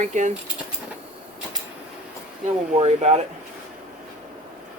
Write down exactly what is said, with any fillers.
drinking, then we'll worry about it.